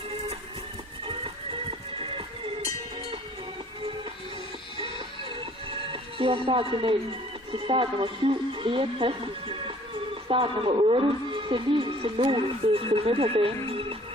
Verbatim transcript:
Startsignal til start nummer syv, Lea Christensen. Start nummer otte, Celine Simon, vil spille med på banen.